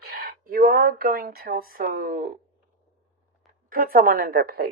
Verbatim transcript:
You are going to also put someone in their place.